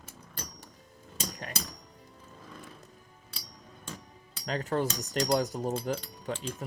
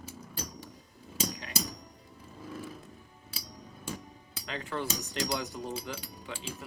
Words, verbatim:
Okay. Megatroll is destabilized a little bit, but Ethan